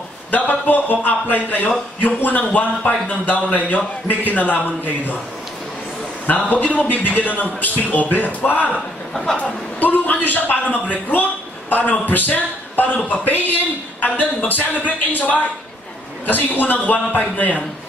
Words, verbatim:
Dapat po, kung upline kayo, yung unang one five ng downline nyo, may kinalaman kayo doon. Na, huwag nyo naman bibigyan na ng spillover. Wow! Tulungan nyo siya paano mag-recruit, paano mag-present, paano magpa-pay in, and then mag-celebrate kayo sa bahay. Kasi yung unang one five na yan,